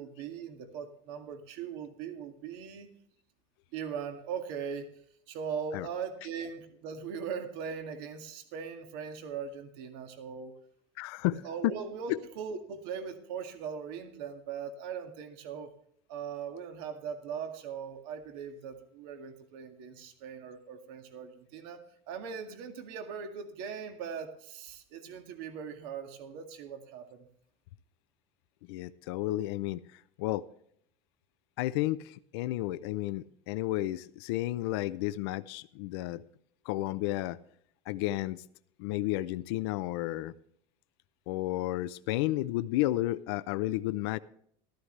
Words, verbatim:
will be in the pot number two will be will be Iran. Okay, so I think that we were playing against Spain, France, or Argentina. So oh, well, we also could, could play with Portugal or England, but I don't think so. Uh, we don't have that luck, so I believe that we are going to play against Spain or, or France or Argentina. I mean, it's going to be a very good game, but it's going to be very hard. So let's see what happens. Yeah, totally. I mean, well, I think anyway. I mean, anyways, seeing like this match that Colombia against maybe Argentina or or Spain, it would be a little, a, a really good match.